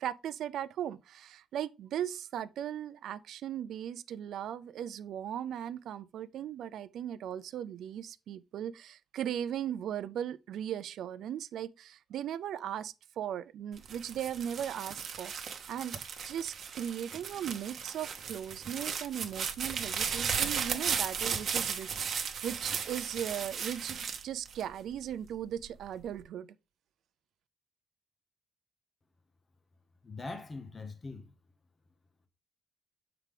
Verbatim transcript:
practice it at home. Like this subtle action based love is warm and comforting, but I think it also leaves people craving verbal reassurance, like they never asked for, n- which they have never asked for, and just creating a mix of closeness and emotional hesitation, you know, that is which is which, which is uh, which just carries into the ch- adulthood. That's interesting.